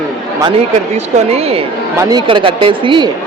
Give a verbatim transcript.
money ఇక్కడ తీసుకొని money ఇక్కడ కట్టేసి